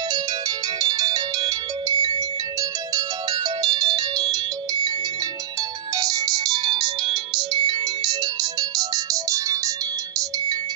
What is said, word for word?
(no speech)